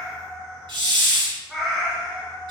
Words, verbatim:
(no speech)